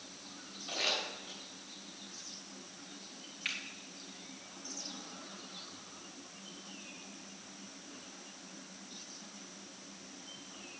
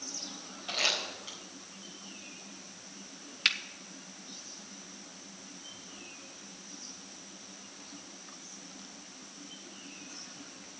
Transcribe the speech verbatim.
(no speech)